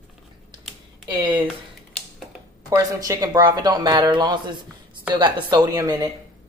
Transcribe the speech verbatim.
is pour some chicken broth. It don't matter as long as it's still got the sodium in it.